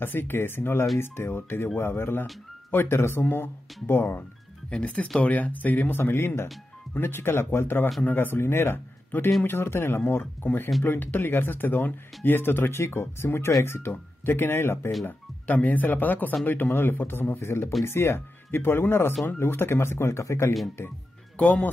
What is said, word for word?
Así que si no la viste o te dio hueva verla, hoy te resumo Born. En esta historia seguiremos a Melinda, una chica la cual trabaja en una gasolinera. No tiene mucha suerte en el amor, como ejemplo intenta ligarse a este Don y este otro chico, sin mucho éxito, ya que nadie la pela. También se la pasa acosando y tomándole fotos a un oficial de policía, y por alguna razón le gusta quemarse con el café caliente. ¿Cómo